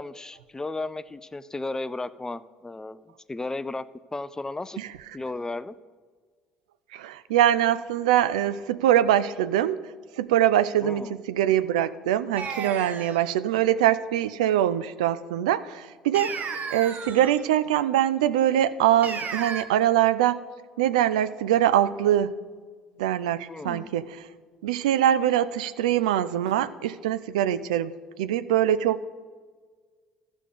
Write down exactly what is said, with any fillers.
Kilo vermek için sigarayı bırakma. Ee, sigarayı bıraktıktan sonra nasıl kilo verdin? Yani aslında e, spora başladım. Spora başladığım için Hmm. sigarayı bıraktım. Ha, kilo vermeye başladım. Öyle ters bir şey olmuştu aslında. Bir de e, sigara içerken bende böyle ağız hani aralarda ne derler sigara altlığı derler Hmm. sanki. Bir şeyler böyle atıştırayım ağzıma, üstüne sigara içerim gibi böyle çok